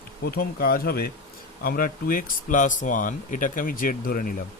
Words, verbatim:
প্রথম কাজ হবে আমরা টু এক্স প্লাস ওয়ান এটাকে আমি জেড ধরে নিলাম,